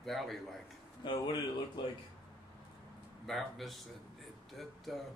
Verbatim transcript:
valley-like. Uh, what did it look like? Mountainous, and it, it uh,